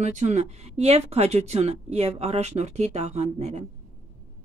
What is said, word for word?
եւ քաջությունը եւ առաջնորդի տաղանդները։